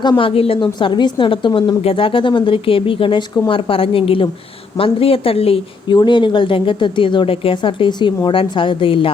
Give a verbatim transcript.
ഭാഗമാകില്ലെന്നും service നടത്തുമെന്നും ഗതാഗത മന്ത്രി കെ ബി ഗണേഷ് കുമാർ പറഞ്ഞെങ്കിലും മന്ത്രിയെ തള്ളി യൂണിയനുകൾ രംഗത്തെത്തിയതോടെ K S R T C ഓടാൻ സാധ്യതയില്ല.